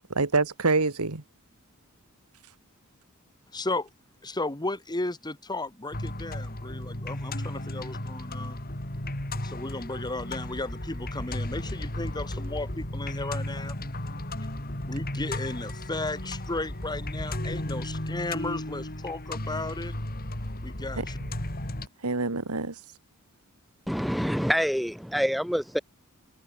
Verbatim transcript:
Like, that's crazy. So, so what is the talk? Break it down, Bree. Like, I'm, I'm trying to figure out what's going on. So we're gonna break it all down. We got the people coming in. Make sure you ping up some more people in here right now. We getting the facts straight right now. Ain't no scammers. Let's talk about it. We got you. Hey, Limitless. Hey, hey, I'm gonna say